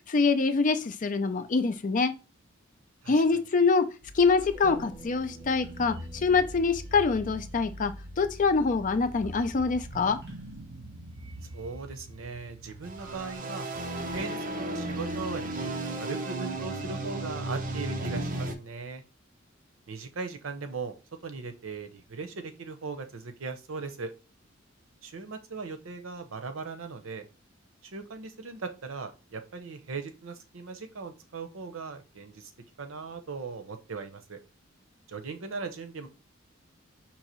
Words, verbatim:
水泳でリフレッシュするのもいいですね。平確かに。日の隙間時間を活用したいか、週末にしっかり運動したいか、どちらの方があなたに合いそうですか？そうですね。自分の場合は、平日の仕事終わりに軽く運動する方が合っている気がしますね。短い時間でも外に出てリフレッシュできる方が続けやすそうです。週末は予定がバラバラなので、習慣にするんだったら、やっぱり平日の隙間時間を使う方が現実的かなと思ってはいます。ジョギングなら準備も